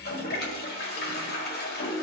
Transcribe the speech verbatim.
(no speech)